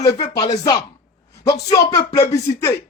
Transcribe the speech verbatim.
enlevés par les armes. Donc si on peut plébisciter